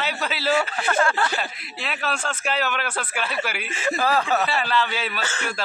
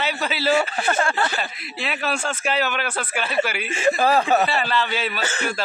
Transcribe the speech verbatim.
subscribe करी लो ये कौन सब्सक्राइब हमरा सब्सक्राइब करी ना भाई मस्त